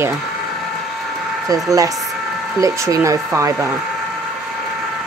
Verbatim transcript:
here. So there's less, literally no fibre.